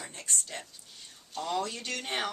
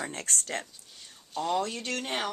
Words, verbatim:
our next step. All you do now